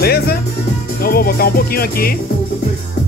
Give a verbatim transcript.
Beleza? Então eu vou botar um pouquinho aqui.